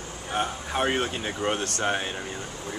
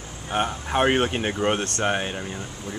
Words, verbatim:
Uh, how are you looking to grow the site? I mean, what,